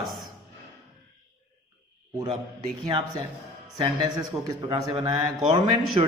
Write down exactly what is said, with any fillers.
पूरा देखिए आप सेंटेंसेस को किस प्रकार से बनाया है। Government should